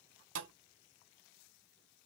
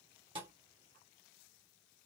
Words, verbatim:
(no speech)